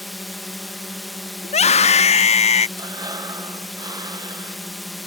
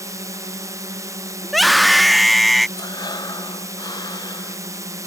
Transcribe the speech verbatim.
(no speech)